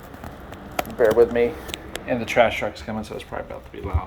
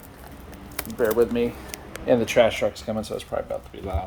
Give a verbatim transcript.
Bear with me. And the trash truck's coming, so it's probably about to be loud.